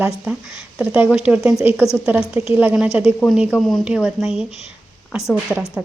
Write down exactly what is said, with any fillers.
असता, तर त्या गोष्टीवर त्यांचं एकच उत्तर असतं की लग्नाच्या आधी कोणी गमवून ठेवत नाही आहे, असं उत्तर असतं.